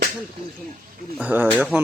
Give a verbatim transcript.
এখন